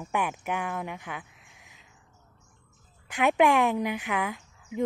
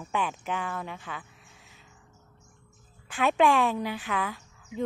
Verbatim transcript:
แปดเก้านะคะท้ายแปลงนะคะ